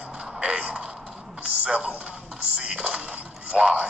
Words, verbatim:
eight, seven, six, five,